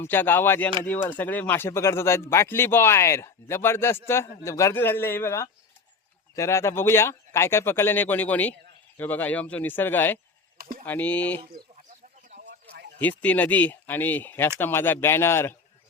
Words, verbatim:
आमच्या गावात या नदीवर सगळे मासे पकडत आहेत. बाटली बॉय जबरदस्त गर्दी झालेली आहे बघा. तर आता बघूया काय काय पकडले नाही कोणी कोणी. हे बघा हे आमचा निसर्ग आहे आणि हीच ती नदी आणि ह्याच माझा बॅनर